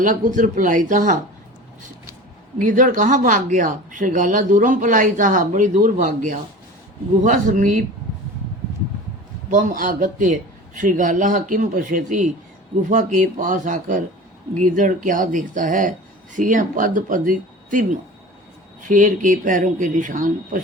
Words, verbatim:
कुत्र पलाई तहा, गिदड़ कहाँ भाग गया। श्रृगाला दूरम पलाई तहा, बड़ी दूर भाग गया। गुहा समीप पम आगत्य श्रृगाला किम पश्यति, गुफा के पास आकर गिदड़ क्या देखता है। सिंह पद पदितिम, शेर के पैरों के निशान।